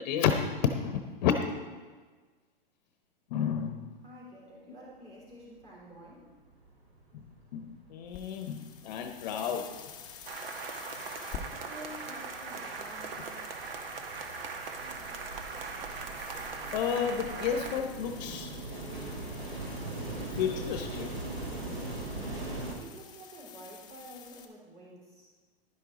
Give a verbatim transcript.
Real. I get it. You are a PlayStation fanboy. Hmm, and proud. Uh, the P S five looks futuristic. It looks like a Wi-Fi router with wings.